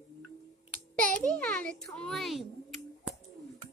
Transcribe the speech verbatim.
Baby had a time.